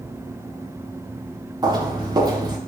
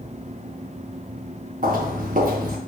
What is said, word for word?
(no speech)